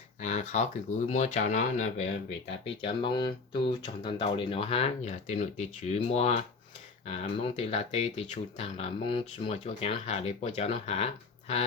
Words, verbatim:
à, khó cứ cứ mua cho nó là về về tại bây giờ mong tu trồng tần đầu lên nó ha giờ tiền nội tiền chủ mua à mong tiền là tiền tiền chủ tàng là mong mua cho cái hà để mua cho nó hả